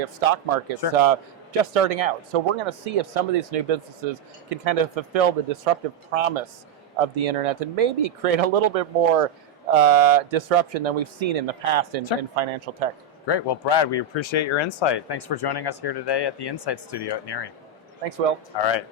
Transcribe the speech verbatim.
of stock markets sure. uh, just starting out. So we're going to see if some of these new businesses can kind of fulfill the disruptive promise of the internet and maybe create a little bit more uh, disruption than we've seen in the past in, sure. in financial tech. Great. Well, Brad, we appreciate your insight. Thanks for joining us here today at the Insight Studio at N E R I. Thanks, Will. All right.